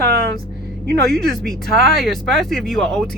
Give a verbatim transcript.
Sometimes, you know, you just be tired, especially if you are O T